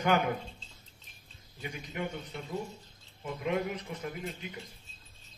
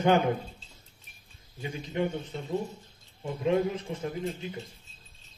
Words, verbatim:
Χάμερ, για την κοινότητα του σταυρού, ο πρόεδρος Κωνσταντίνος Γκίκας.